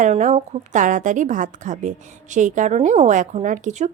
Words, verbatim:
কেননা ও খুব তাড়াতাড়ি ভাত খাবে, সেই কারণে ও এখন আর কিছু